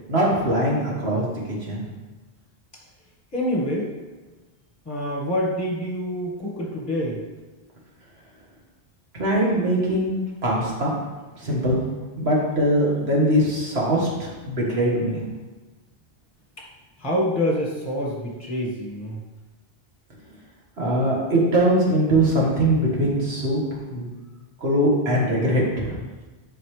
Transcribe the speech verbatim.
not flying across the kitchen. Anyway, uh, what did you cook today? Tried making pasta, simple, but uh, then the sauce betrayed me. How does a sauce betrays you? No? Uh, it turns into something between soup, glue, and regret.